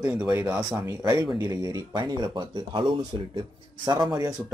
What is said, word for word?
முப்பத்தைந்து வயது ஆசாமி ரயில் வண்டியில ஏறி பயணிகளை பார்த்து ஹலோன்னு சொல்லிட்டு சரமாரியா சுட்ட